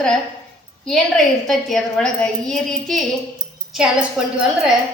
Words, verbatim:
ಏನರ ಇರ್ತೈತಿ ಅದ್ರೊಳಗೆ ಈ ರೀತಿ ಚಾಲಿಸ್ಕೊಂಡ್ವಿ ಅಂದ್ರೆ